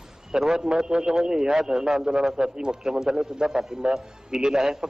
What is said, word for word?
सर्वात महत्त्वाचं म्हणजे ह्या धरणं आंदोलनासाठी मुख्यमंत्र्यांनी सुद्धा पाठिंबा दिलेला आहे.